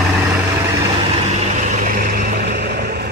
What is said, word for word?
(no speech)